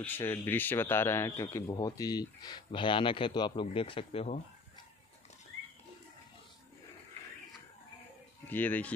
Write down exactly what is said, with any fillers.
कुछ दृश्य बता रहे हैं क्योंकि बहुत ही भयानक है, तो आप लोग देख सकते हो। ये देखिए।